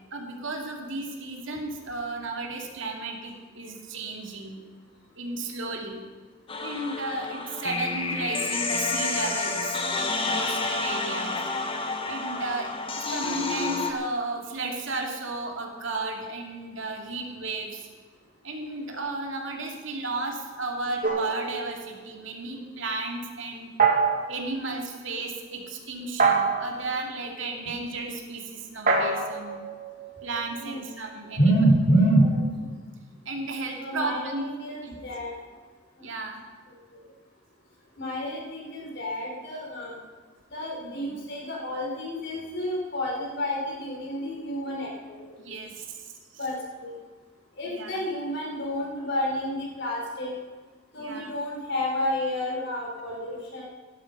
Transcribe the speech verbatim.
Uh, because of these reasons, uh, nowadays climate is changing in slowly, and uh, it's sudden rise in the sea levels in most areas, and uh, sometimes uh, floods also occurred, and uh, heat waves, and uh, nowadays we lost our biodiversity. Many plants and animals face extinction. Uh, they are like endangered species nowadays. Some plants and some animals, and health My problems. thing is that Yeah. my thing is that the uh, the you say the all things is uh, caused by the during the human activity. Yes. Firstly, if the Yeah. human don't burning the plastic, so we Yeah. don't have a air uh, pollution.